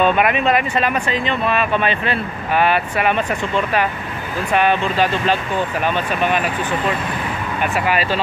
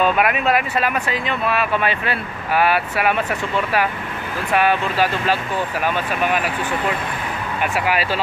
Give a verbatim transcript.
So, maraming maraming salamat sa inyo mga ka-my friend, at salamat sa suporta dun sa Bordado vlog ko. Salamat sa mga nagsusupport. At saka ito na